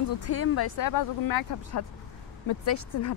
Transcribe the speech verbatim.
So Themen, weil ich selber so gemerkt habe, ich hatte mit sechzehn hatte